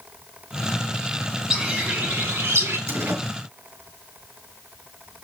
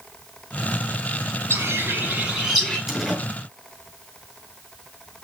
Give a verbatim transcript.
(no speech)